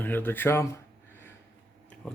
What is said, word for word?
глядачам.